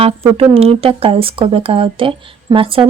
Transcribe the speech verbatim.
ಹಾಕ್ಬಿಟ್ಟು ನೀಟಾಗಿ ಕಲಿಸ್ಕೋಬೇಕಾಗುತ್ತೆ. ಮಸಾಲೆ